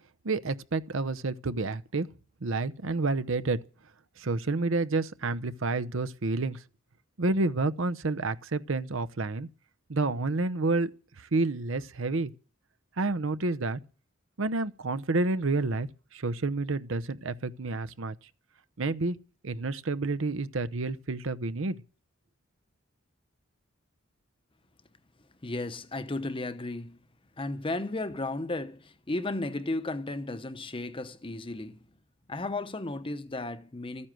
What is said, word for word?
We expect ourselves to be active, liked, and validated. Social media just amplifies those feelings. When we work on self acceptance offline, the online world feels less heavy. I have noticed that when I am confident in real life, social media doesn't affect me as much. Maybe inner stability is the real filter we need. Yes, I totally agree. And when we are grounded, even negative content doesn't shake us easily. I have also noticed that meaningful